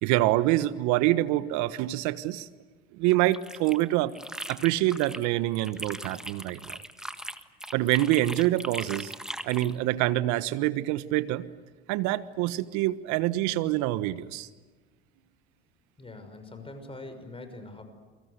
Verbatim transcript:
If you're always worried about uh, future success, we might forget to ap- appreciate that learning and growth happening right now. But when we enjoy the process, I mean, the content naturally becomes better, and that positive energy shows in our videos. Yeah, and sometimes I imagine how